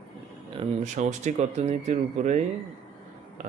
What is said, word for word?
সমষ্টিক অর্থনীতির উপরেই